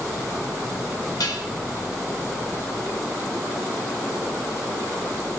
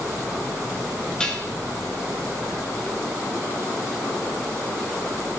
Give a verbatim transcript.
(no speech)